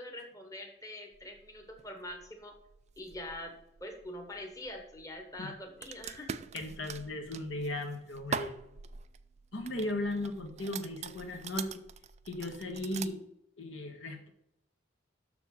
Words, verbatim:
responderte tres minutos por máximo y ya, pues tú no parecías, tú ya estabas dormida. Entonces un día yo me, hombre, yo hablando contigo me dice buenas noches y yo salí y eh,